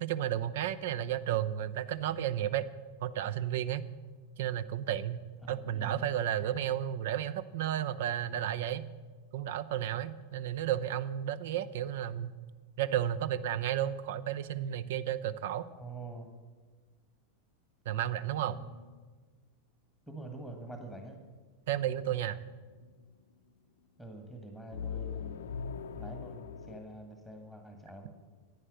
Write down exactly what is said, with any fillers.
Nói chung là được một cái cái này là do trường người ta kết nối với doanh nghiệp ấy, hỗ trợ sinh viên ấy, cho nên là cũng tiện. Đỡ, mình đỡ phải gọi là gửi mail rải mail khắp nơi hoặc là đại lại vậy, cũng đỡ phần nào ấy. Nên là nếu được thì ông đến ghé, kiểu là ra trường là có việc làm ngay luôn, khỏi phải đi xin này kia cho cực khổ. Ồ, Là mai ông rảnh đúng không? đúng rồi, đúng rồi, ngày mai tôi rảnh á. Thế em đi với tôi nha. Ừ, thế để mai tôi lái con xe ra xe qua trả.